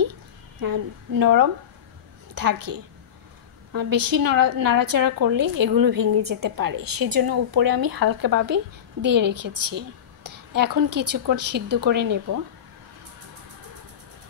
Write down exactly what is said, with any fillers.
নরম থাকে, বেশি নড়া নাড়াচাড়া করলে এগুলো ভেঙে যেতে পারে, সেজন্য উপরে আমি হালকাভাবে দিয়ে রেখেছি। এখন কিছুক্ষণ সিদ্ধ করে নেব।